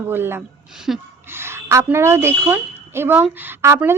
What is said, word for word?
বললাম। আপনারাও দেখুন এবং আপনাদের